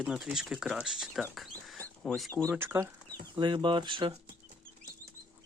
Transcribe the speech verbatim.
видно трішки краще. Так, ось курочка лейбарша.